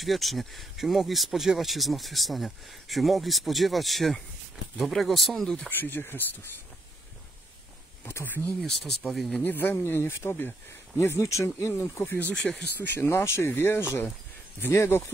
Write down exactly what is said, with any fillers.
wiecznie, byśmy mogli spodziewać się zmartwychwstania, byśmy mogli spodziewać się dobrego sądu, gdy przyjdzie Chrystus. Bo to w Nim jest to zbawienie, nie we mnie, nie w Tobie, nie w niczym innym, tylko w Jezusie Chrystusie, naszej wierze w Niego,